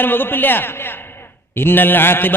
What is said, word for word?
വകുപ്പില്ല. ഇന്നൽ ആഖിബ